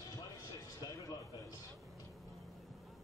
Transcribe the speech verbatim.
twenty-six, David Lopez.